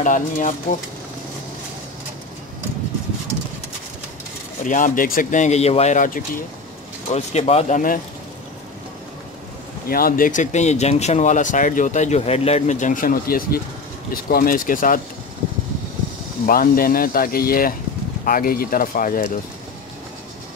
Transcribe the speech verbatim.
डालनी है आपको। और यहाँ आप देख सकते हैं कि ये वायर आ चुकी है। और उसके बाद हमें यहाँ आप देख सकते हैं ये जंक्शन वाला साइड जो होता है, जो हेडलाइट में जंक्शन होती है इसकी, इसको हमें इसके साथ बांध देना है ताकि ये आगे की तरफ आ जाए दोस्त।